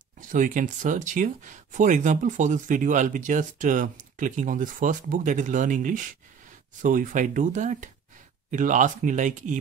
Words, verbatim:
So you can search here. For example, for this video, I'll be just uh, clicking on this first book, that is Learn English. So if I do that, it will ask me like e